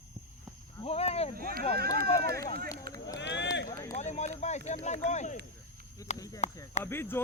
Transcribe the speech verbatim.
Ôi, good ball, good ball. Malik Malik भाई, same line boy. अभी जो